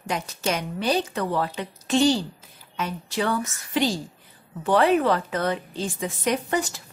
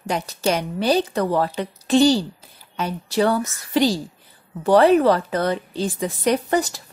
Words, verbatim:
that can make the water clean and germs free. Boiled water is the safest